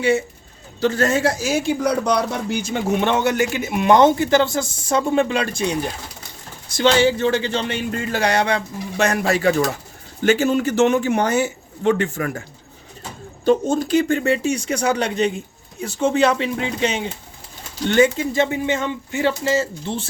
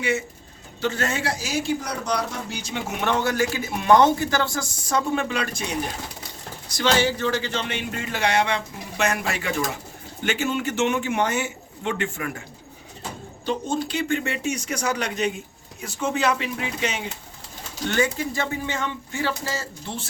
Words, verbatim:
तो रहेगा एक ही ब्लड बार बार बीच में घूम रहा होगा, लेकिन माओ की तरफ से सब में ब्लड चेंज है, सिवाय एक जोड़े के जो हमने इनब्रीड लगाया हुआ है बहन भाई का जोड़ा, लेकिन उनकी दोनों की माएँ वो डिफरेंट है। तो उनकी फिर बेटी इसके साथ लग जाएगी, इसको भी आप इनब्रीड कहेंगे। लेकिन जब इनमें हम फिर अपने दूसरे